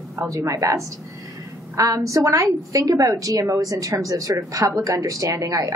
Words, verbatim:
I'll do my best. Um, so when I think about G M Os in terms of sort of public understanding, I,